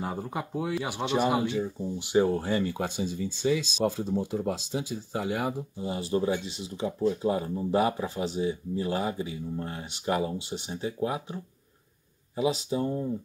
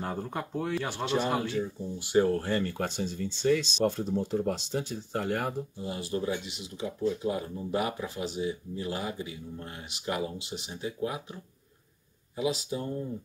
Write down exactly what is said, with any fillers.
nada no capô e as rodas Challenger rally. Com o seu Hemi quatrocentos e vinte e seis, cofre do motor bastante detalhado, as dobradiças do capô, é claro, não dá para fazer milagre numa escala um sessenta e quatro, elas estão